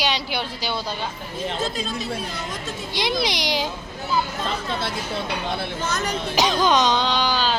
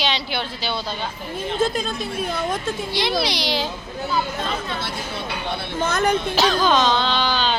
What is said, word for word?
aunty ಅವ್ರ ಜೊತೆ ಹೋದಾಗ ಎಲ್ಲಿ